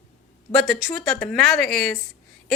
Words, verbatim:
But the truth of the matter is,